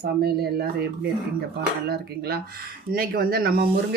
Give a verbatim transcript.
சமையல் எல்லாரும் எப்படி இருக்கீங்கப்பா? நல்லா இருக்கீங்களா? இன்றைக்கி வந்து நம்ம முருங்கை